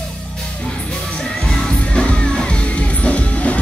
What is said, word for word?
(no speech)